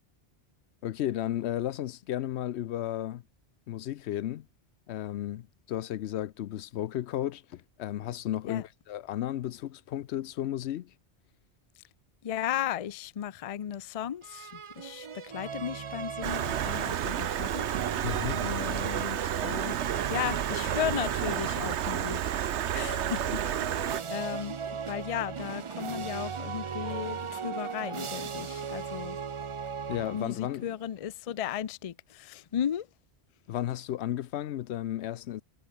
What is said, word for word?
Okay, dann äh, lass uns gerne mal über Musik reden. Ähm, du hast ja gesagt, du bist Vocal Coach. Ähm, hast du noch Ja, irgendwelche anderen Bezugspunkte zur Musik? ja, ich mache eigene Songs. Ich begleite mich beim Singen mit der Musik. Mhm. Und ähm, ja, ich höre natürlich auch Musik. Ähm, weil ja, da kommt man ja auch irgendwie drüber rein, denke ich. Also Ja, wann, Musik wann, hören ist so der Einstieg. Mhm. wann hast du angefangen mit deinem ersten Instrument?